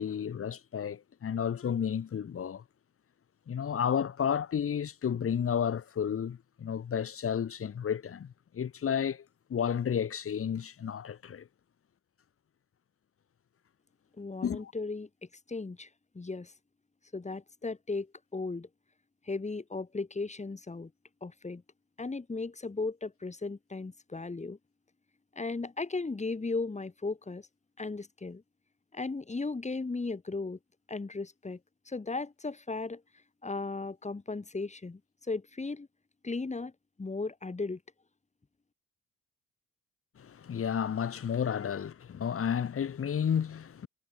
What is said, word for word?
respect, and also meaningful work. You know, our part is to bring our full, you know, best selves in return. It's like voluntary exchange, not a trip. Voluntary exchange, yes. So that's the take old, heavy obligations out of it, and it makes about the present tense value. And I can give you my focus and the skill, and you gave me a growth and respect. So that's a fair uh, compensation. So it feel cleaner, more adult. Yeah, much more adult, you know, and it means